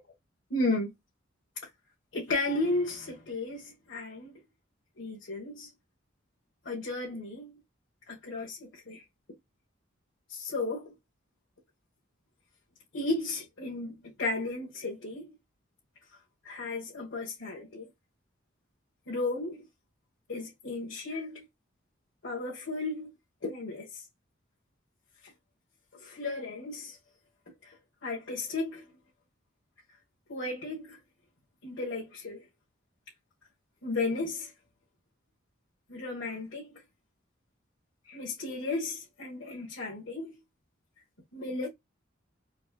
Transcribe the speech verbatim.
Hmm. Italian cities and regions, a journey across Italy. So, each in Italian city has a personality. Rome is ancient, powerful, timeless. Florence, artistic, poetic, intellectual. Venice, romantic, mysterious, and enchanting. Milan,